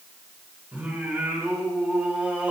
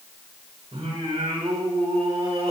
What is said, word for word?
(no speech)